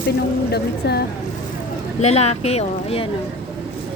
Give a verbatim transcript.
Pinong damit sa lalaki, oh. Ayan, oh.